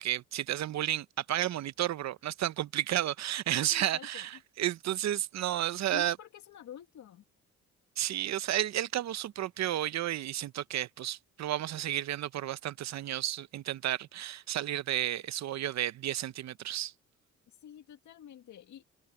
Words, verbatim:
que si te hacen bullying, apaga el monitor, bro. No es tan complicado. O sea, Exacto. entonces, no, o Y más sea, porque es un adulto. sí, o sea, él, él cavó su propio hoyo y siento que, pues, lo vamos a seguir viendo por bastantes años intentar salir de su hoyo de diez centímetros. Sí, totalmente.